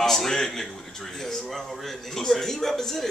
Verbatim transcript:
Wild red nigga with the dreads. Yeah, wild red nigga. He, re he represented